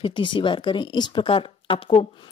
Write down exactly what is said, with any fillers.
फिर तीसरी बार करें। इस प्रकार आपको